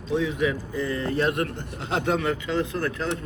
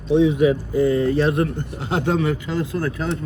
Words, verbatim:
O yüzden e, yazın adamlar çalışsa da çalışmasa